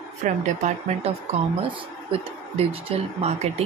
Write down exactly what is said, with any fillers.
from Department of Commerce with digital marketing.